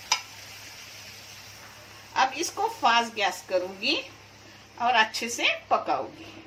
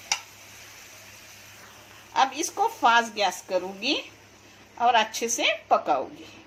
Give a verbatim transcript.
अब इसको fast gas करूंगी और अच्छे से पकाऊंगी।